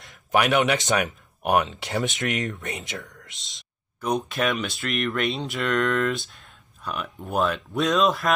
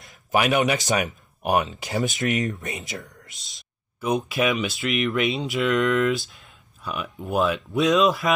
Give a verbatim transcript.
Find out next time on Chemistry Rangers. Go Chemistry Rangers. Uh, what will happen?